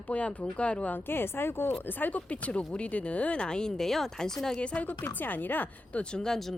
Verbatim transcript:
뽀얀 분가루와 함께 살구, 살구빛으로 물이 드는 아이인데요. 단순하게 살구빛이 아니라 또 중간중간